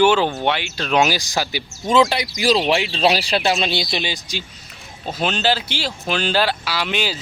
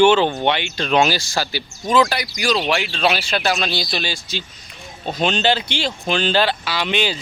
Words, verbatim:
Pure white রঙের সাথে, পুরোটাই পিওর হোয়াইট রঙের সাথে আমরা নিয়ে চলে এসেছি হোন্ডার কি হোন্ডার আমেজ।